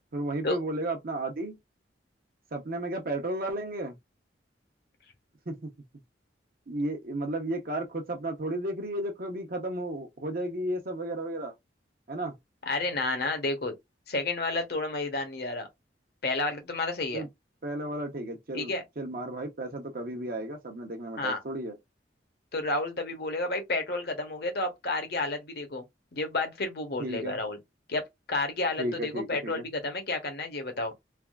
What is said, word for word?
फिर वहीं पे तो बोलेगा अपना आदि, सपने में क्या पेट्रोल डालेंगे? ये मतलब ये कार खुद सपना थोड़ी देख रही है जो कभी खत्म हो हो जाएगी, ये सब वगैरह वगैरह, है ना? अरे ना ना देखो, सेकंड वाला थोड़ा मजेदार नहीं जा रहा, पहला वाला तो तुम्हारा सही चल, है। पहले वाला ठीक है, चल। ठीक है। चल मार भाई, पैसा तो कभी भी आएगा, सपने देखने में टैक्स हाँ, थोड़ी है। तो राहुल तभी बोलेगा भाई पेट्रोल खत्म हो गया तो अब कार की हालत भी देखो। ये बात फिर वो बोल ठीक लेगा है, राहुल कि अब कार की हालत तो ठीक है, देखो, ठीक है, ठीक पेट्रोल है। भी खत्म है, क्या करना है ये बताओ।